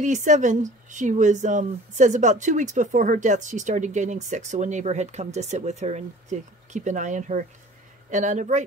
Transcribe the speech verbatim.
eighty-seven, she was, um, says about two weeks before her death, she started getting sick. So a neighbor had come to sit with her and to keep an eye on her. And on a bright